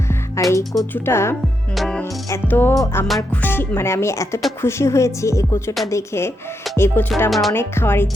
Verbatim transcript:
আর এই কচুটা এত আমার খুশি, মানে আমি এতটা খুশি হয়েছি এই কচুটা দেখে। এই কচুটা আমার অনেক খাওয়ার ইচ্ছা